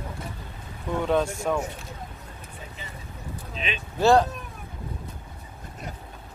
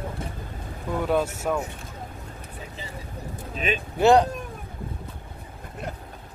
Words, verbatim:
Curaçao. Yeah.